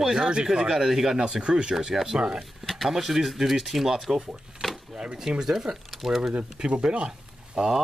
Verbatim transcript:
Well, he's happy because he got a, he got a Nelson Cruz jersey. Absolutely. Right. How much do these do these team lots go for? Yeah, every team was different. Whatever the people bid on. Oh.